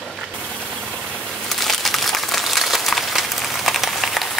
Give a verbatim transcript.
(no speech)